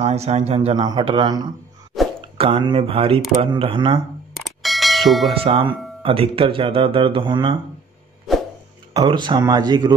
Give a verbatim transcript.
साय साय झंझनाहट रहना, कान में भारीपन रहना, सुबह शाम अधिकतर ज़्यादा दर्द होना और सामाजिक रूप